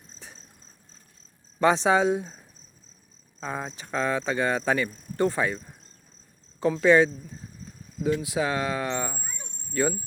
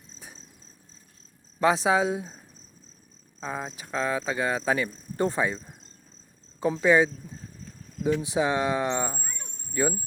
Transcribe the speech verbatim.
basal at uh, tsaka taga-tanim two point five compared dun sa yun